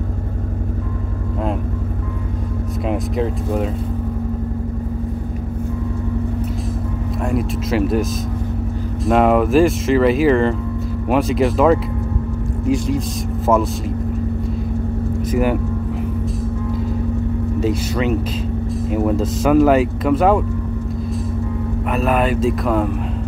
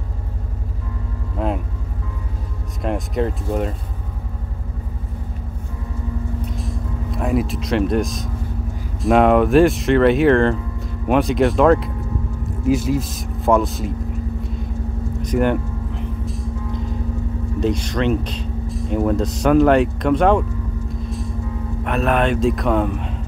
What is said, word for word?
Man, it's kind of scary to go there. I need to trim this. Now this tree right here, once it gets dark, these leaves fall asleep. See that? They shrink, and when the sunlight comes out, alive they come.